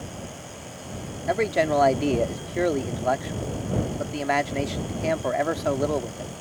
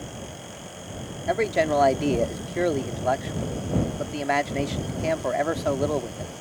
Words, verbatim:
Every general idea is purely intellectual, but the imagination can tamper ever so little with it,